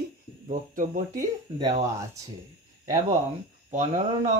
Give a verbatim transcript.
বক্তব্যটি দেওয়া আছে এবং পনেরো নং